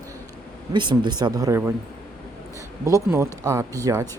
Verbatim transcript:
вісімдесят гривень. Блокнот А п'ять